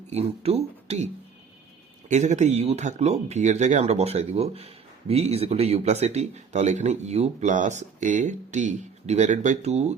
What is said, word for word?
Into T. এই জায়গাতে you থাকলো, ভি এর জায়গায় আমরা বসাই দিব V is equal to you plus এ টি। তাহলে এখানে you plus A T divided by two